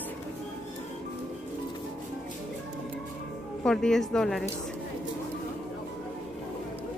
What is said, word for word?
por diez dólares.